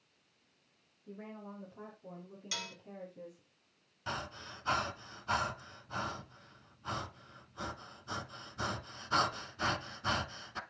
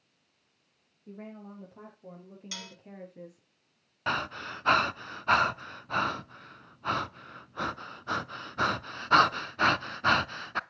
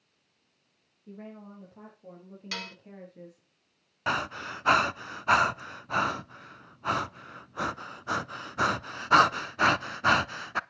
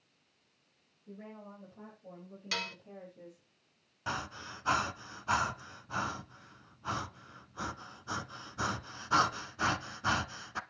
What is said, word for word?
He ran along the platform, looking at the carriages.